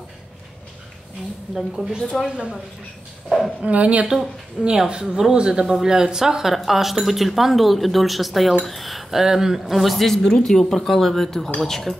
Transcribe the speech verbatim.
Даньку бежит. Соль добавить? Нету. Не, в розы добавляют сахар, а чтобы тюльпан дол дольше стоял, эм, вот здесь берут его, прокалывают иголочкой.